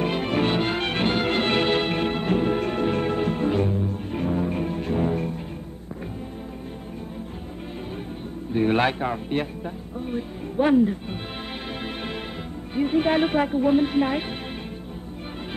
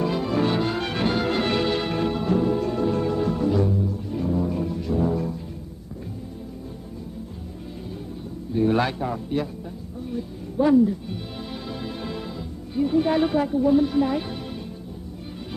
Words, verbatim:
Do you like our fiesta? Oh, it's wonderful. Do you think I look like a woman tonight?